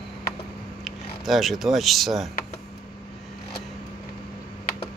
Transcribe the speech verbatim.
Также два часа